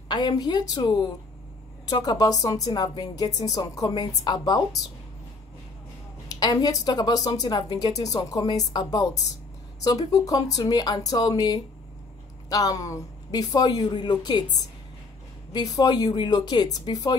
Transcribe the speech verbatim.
I am here to talk about something I've been getting some comments about. I am here to talk about something I've been getting some comments about. Some people come to me and tell me, um, before you relocate, before you relocate, before